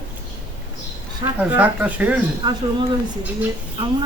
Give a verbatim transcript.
শাকটা শেষ আসলে মজা হয়েছে।